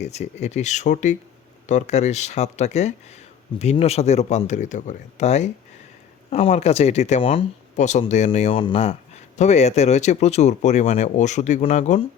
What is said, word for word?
গেছে। এটি সঠিক তরকারির স্বাদটাকে ভিন্ন স্বাদে রূপান্তরিত করে, তাই আমার কাছে এটি তেমন পছন্দনীয় না। তবে এতে রয়েছে প্রচুর পরিমাণে ঔষধি গুণাগুণ